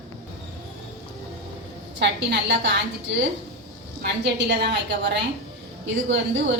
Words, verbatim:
சட்டி நல்லா காஞ்சிட்டு மண்சட்டியில் தான் வைக்க போகிறேன். இதுக்கு வந்து ஒரு